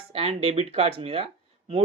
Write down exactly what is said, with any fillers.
and debit cards మీద